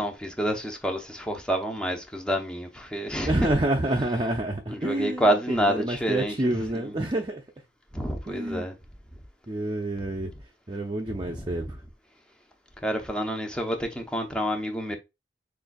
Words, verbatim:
educação física da sua escola se esforçavam mais que os da minha, porque não joguei quase Sim, nada diferente. Criativos, assim. Né? Pois é. Ai, ai. Era bom demais essa época. Cara, falando nisso, eu vou ter que encontrar um amigo meu